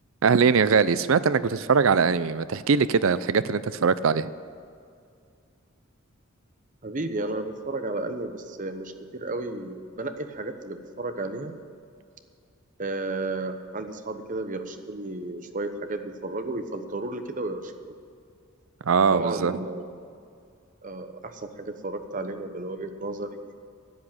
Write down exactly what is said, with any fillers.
أهلين يا غالي، سمعت إنك بتتفرج على أنمي. ما تحكي لي كده الحاجات اللي أنت اتفرجت عليها؟ حبيبي انا بتفرج على انمي بس مش كتير قوي. بنقي الحاجات اللي بتفرج عليها. آه عندي اصحابي كده بيرشحوا لي شويه حاجات، بيتفرجوا ويفلتروا لي كده ويرشحوا لي. آه، طبعا. بالظبط. آه احسن حاجه اتفرجت عليها من وجهه نظري